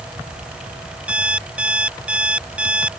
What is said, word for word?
(no speech)